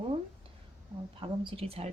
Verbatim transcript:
어, 발음질이 잘